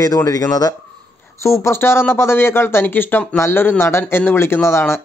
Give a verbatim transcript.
ചെയ്തുകൊണ്ടിരിക്കുന്നത്. Super star എന്ന പദവിയേക്കാൾ തനിക്കിഷ്ടം നല്ലൊരു നടൻ എന്ന് വിളിക്കുന്നതാണ്.